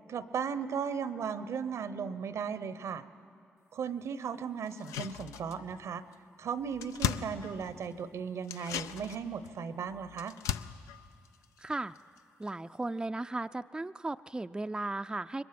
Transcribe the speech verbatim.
กลับบ้านก็ยังวางเรื่องงานลงไม่ได้เลยค่ะคนที่เขาทำงานสังคมสงเคราะห์นะคะเขามีวิธีการดูแลใจตัวเองยังไงไม่ให้หมดไฟบ้างล่ะคะค่ะหลายคนเลยนะคะจะตั้งขอบเขตเวลาค่ะให้